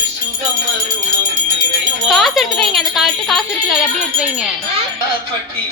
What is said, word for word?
காசு எடுத்து வைங்க, அந்த காட்டு காசு இருக்குல்ல, அதை அப்படியே எடுத்து வைங்க.